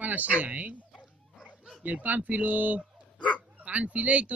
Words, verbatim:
para C I A, ¿eh? Y el Pánfilo, Panfilator.